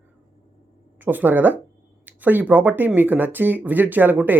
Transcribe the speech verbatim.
చూస్తున్నారు కదా. సో ఈ ప్రాపర్టీ మీకు నచ్చి విజిట్ చేయాలనుకుంటే